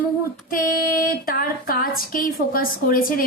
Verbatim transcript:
মুহূর্তে তার কাজকেই ফোকাস করেছে।